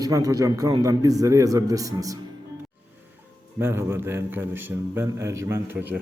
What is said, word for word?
Hikmet Hocam kanalından bizlere yazabilirsiniz. Merhaba değerli kardeşlerim, ben Ercüment Hoca.